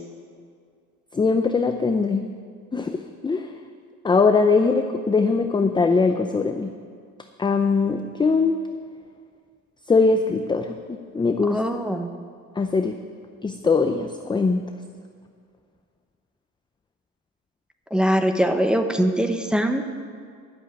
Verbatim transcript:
Siempre la tendré. Ahora déjeme, déjame contarle algo sobre mí. Um, yo soy escritora. Me gusta oh. hacer historias, cuentos. Claro, ya veo, qué interesante.